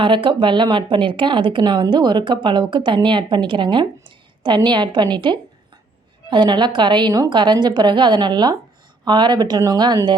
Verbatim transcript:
அரை கப் வெல்லம் ஆட் பண்ணியிருக்கேன். அதுக்கு நான் வந்து ஒரு கப் அளவுக்கு தண்ணி ஆட் பண்ணிக்கிறேங்க. தண்ணி ஆட் பண்ணிவிட்டு அது நல்லா கரையணும். கரைஞ்ச பிறகு அதை நல்லா ஆற விட்டுறணுங்க. அந்த